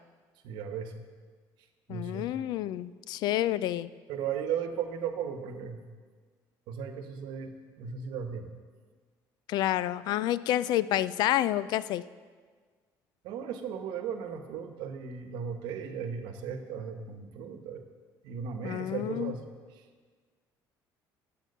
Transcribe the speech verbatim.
Sí, a veces, lo siento. Mm, chévere. Pero ahí le doy poquito a poco porque, pues hay que suceder, necesita tiempo. Claro. Ajá, ¿y qué hacéis? ¿Paisajes o qué hacéis? No, eso lo pude poner las frutas y las botellas y las cestas con frutas y una mesa y cosas así. Ah,